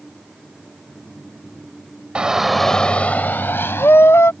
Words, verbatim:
Woo!